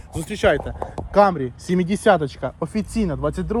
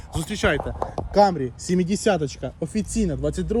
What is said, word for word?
Зустрічайте. Камрі, сімдесяточка, офіційна, двадцять другого